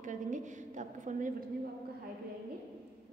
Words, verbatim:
कर देंगे तो आपके फ़ोन में जो बटन है वो आपका हाइड हो जाएंगे।